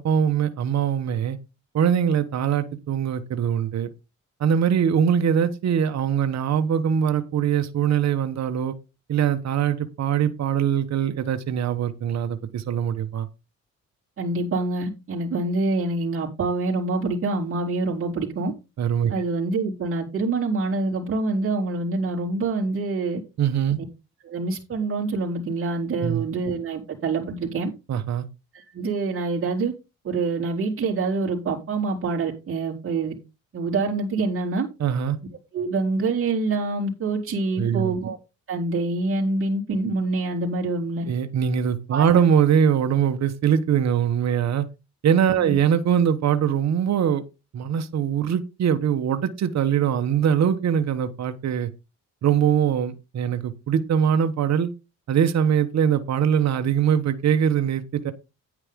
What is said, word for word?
அப்பாவுமே, அம்மாவுமே குழந்தைங்கள தாலாட்டி தூங்க வைக்கிறது உண்டு. அந்த மாரி உங்களுக்கு ஏதாச்சு அவங்க ஞாபகம் வரக்கூடிய சூழ்நிலை வந்தாலோ, இல்ல அந்த தாலாட்டு பாடி பாடல்கள் ஏதாச்சும் ஞாபகம் இருக்குங்களா? அத பத்தி சொல்ல முடியுமா? கண்டிப்பாங்க. எனக்கு வந்து எனக்கு எங்க அப்பாவையும் ரொம்ப பிடிக்கும். அம்மாவையும் ரொம்ப பிடிக்கும். அருமை. அது வந்து இப்ப நான் திருமணம் ஆனதுக்கப்புறம் வந்து அவங்கள வந்து நான் ரொம்ப வந்து ம்ஹ்ம். அத மிஸ் பண்றோம்ன்னு சொல்லுவோம் பார்த்தீங்களா? அந்த ம். இது நான் இப்ப தள்ளப்பட்டுருக்கேன். ஆஹா. வந்து நான் ஏதாவது ஒரு நான் வீட்ல ஏதாவது ஒரு இப்ப அப்பா, அம்மா பாடல் அ இப்ப இது உதாரணத்துக்கு என்னன்னா, ஆஹா. இந்த தெய்வங்கள் எல்லாம் தோற்றி ஐயோ! போகும் தந்தை அன்பின் பின் முன்னே அந்த மாரி வரும்ல. எ நீங்க இத பாடல் பாடும்போதே உடம்பு அப்படியே சிலுக்குதுங்க உண்மையா. ஏன்னா, எனக்கும் இந்த பாட்டு ரொம்ப மனச உருக்கி அப்படியே உடைச்சு தள்ளிடும். அந்த அளவுக்கு எனக்கு அந்த பாட்டு ரொம்பவும் எனக்கு பிடித்தமான பாடல். அதே சமயத்துல இந்த பாடல நான் அதிகமா இப்ப கேட்கறத நிறுத்திட்டேன்.